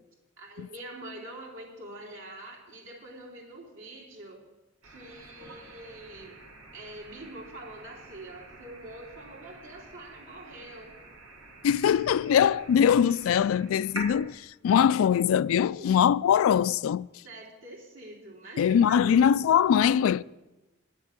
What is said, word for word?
Aí minha mãe não aguentou olhar e depois eu vi no vídeo que é, minha irmã falando assim, ela filmou e falou, meu Deus, Clara morreu. Meu Deus do céu, deve ter sido uma coisa, viu? Um alvoroço. Deve ter sido, né? Eu imagino a sua mãe, coitada.